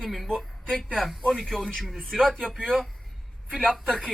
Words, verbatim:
Bu tek dem on iki on üç minut sürat yapıyor. Flap takıyor.